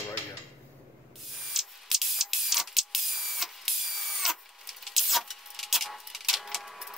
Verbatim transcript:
right here.